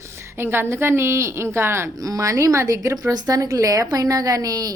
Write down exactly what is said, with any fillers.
ఇంకా అందుకని ఇంకా మనీ మా దగ్గర ప్రస్తుతానికి లేకపోయినా కానీ